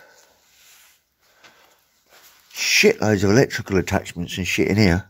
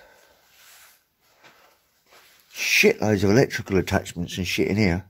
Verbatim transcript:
shitloads of electrical attachments and shit in here.